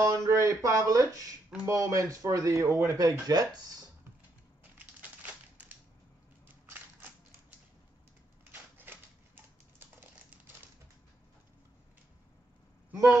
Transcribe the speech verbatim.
Andre Pavlich, moments for the Winnipeg Jets. Mo